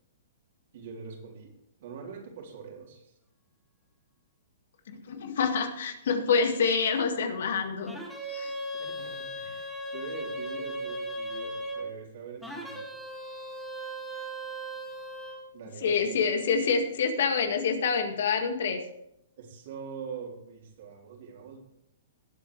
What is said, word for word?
Y yo le respondí, normalmente por sobredosis. No puede ser, José Armando. Estuvo divertido, estuvo divertido. Pero esta vez sí. Dale, Sí, vas tú. sí, sí, sí, sí está bueno, sí está bueno. Te voy a dar un tres. Eso, listo, vamos bien, vamos